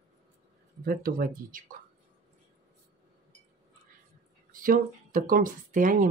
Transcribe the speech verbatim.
в эту водичку. Все в таком состоянии